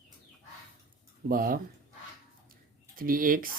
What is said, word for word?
বা three x